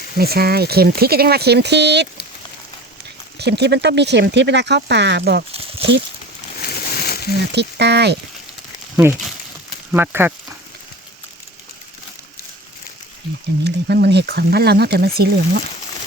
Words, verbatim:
ไม่ใช่เข็มทิศก็ยังว่าเข็มทิศเข็มทิศมันต้องมีเข็มทิศเวลาเข้าป่าบอกทิศทิศใต้นี่มักคักอย่างนี้เลยมันเหมือนเห็ดขอนบ้านเราเนาะแต่มันสีเหลืองเนาะ